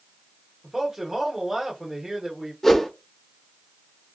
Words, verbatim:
The folks at home will laugh when they hear that we